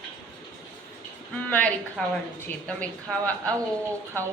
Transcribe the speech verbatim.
મારી ખાવાનું છે, તમે ખાવા આવો. ખાઓ.